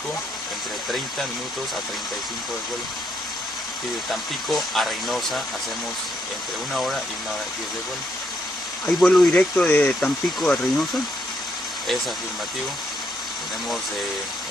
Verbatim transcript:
entre treinta minutos a treinta y cinco de vuelo. Y de Tampico a Reynosa hacemos entre una hora y una hora diez de vuelo. ¿Hay vuelo directo de Tampico a Reynosa? Es afirmativo. Tenemos eh,